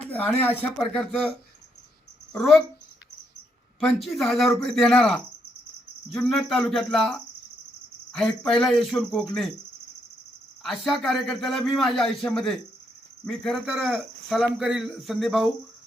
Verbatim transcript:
आणि अशा प्रकारचं रोख पंचवीस हजार रुपये देणारा जुन्नर तालुक्यातला हा एक पहिला यशवंत कोकणे. अशा कार्यकर्त्याला मी माझ्या आयुष्यामध्ये मी खरं तर सलाम करील संदीप भाऊ.